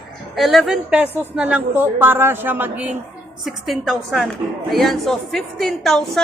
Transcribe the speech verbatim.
eleven pesos na lang po para siya maging sixteen thousand. Ayan, so fifteen thousand